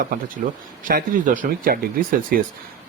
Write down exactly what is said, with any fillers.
তাপমাত্রা ছিল সাঁত্রিশ দশমিক চার ডিগ্রি সেলসিয়াস।